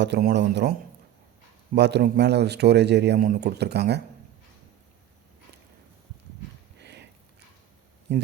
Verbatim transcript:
பாத்ரூமோடு வந்துடும். பாத்ரூமுக்கு மேலே ஒரு ஸ்டோரேஜ் ஏரியாவும் ஒன்று கொடுத்துருக்காங்க.